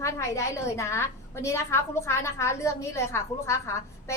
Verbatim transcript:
ผ้าไทยได้เลยนะวันนี้นะคะคุณลูกค้านะคะเลือกนี่เลยค่ะคุณลูกค้าค่ะ